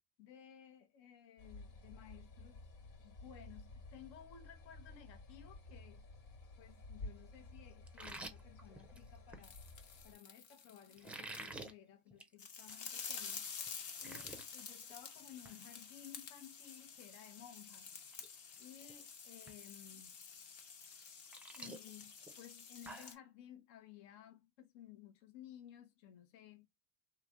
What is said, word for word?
de, eh, de maestros buenos. Tengo un recuerdo negativo que, pues, yo no sé si, si esta persona aplica para, para maestra, probablemente no era, pero es que yo estaba muy pequeña. Y, y yo estaba como en un jardín infantil que era de monjas. Y, eh, y pues en ese jardín había pues muchos niños, yo no sé